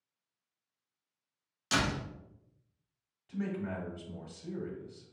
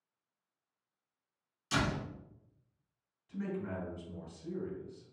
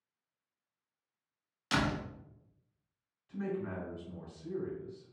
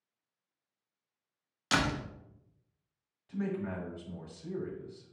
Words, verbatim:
To make matters more serious,